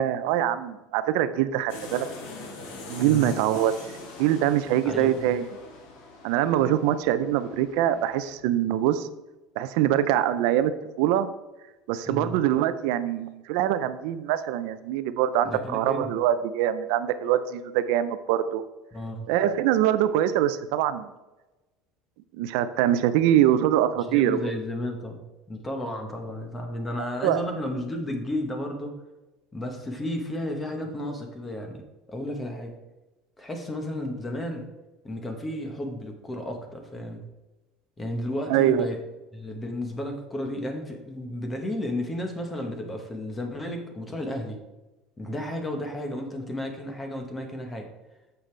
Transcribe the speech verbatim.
اه يا عم، على فكره الجيل ده خلي بالك، جيل ما يتعوضش. الجيل ده مش هيجي زيه ايوه. تاني. انا لما بشوف ماتش قديم لابو تريكه بحس انه بص، بحس اني برجع لايام الطفوله. بس برضو مم. دلوقتي يعني في لعيبه جامدين، مثلا يا زميلي برضو ده عندك كهربا حقيقة. دلوقتي جامد، عندك الواد زيزو ده جامد برضو. اه. آه، في ناس برضو كويسه، بس طبعا مش هت... مش هتيجي قصاد مش هيبقوا الاساطير. زي زمان طبعا. طبعا طبعا يا صاحبي، ده انا عايز اقول لك انا مش ضد الجيل ده برضه. بس في في في حاجات ناقصه كده، يعني اقول لك على حاجه. تحس مثلا زمان ان كان في حب للكوره اكتر، فاهم؟ يعني دلوقتي ايوه. بقت بالنسبه لك الكوره دي يعني في- بدليل ان في ناس مثلا بتبقى في الزمالك وبتروح الاهلي. ده حاجه وده حاجه، وانت انتمائك هنا حاجه وانتمائك هنا حاجه.